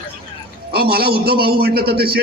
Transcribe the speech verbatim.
मला उद्धव भाऊ म्हटलं तर ते